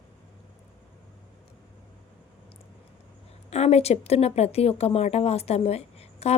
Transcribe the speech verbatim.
ఆమె చెప్తున్న ప్రతి ఒక్క మాట వాస్తవమే.